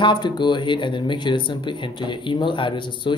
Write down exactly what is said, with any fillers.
have to go ahead and then make sure to simply enter your email address associated